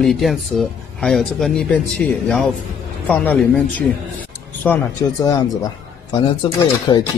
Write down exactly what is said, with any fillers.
锂电池，还有这个逆变器，然后放到里面去。算了，就这样子吧，反正这个也可以提。